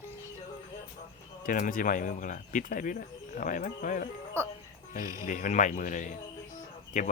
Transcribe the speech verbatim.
เจ้าหน้ามันจะใหม่มือมึงละปิดไว้ปิดไว้เอาไว้ไว้ไว้เออเดี๋ยวมันใหม่มือเลย